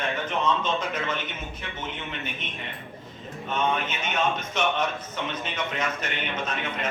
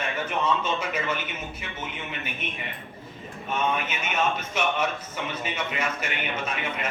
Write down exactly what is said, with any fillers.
जो आमतौर पर गढ़वाली की मुख्य बोलियों में नहीं है। यदि आप इसका अर्थ समझने का प्रयास करें या बताने का प्रयास